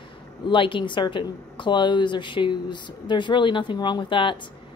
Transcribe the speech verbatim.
liking certain clothes or shoes. There's really nothing wrong with that.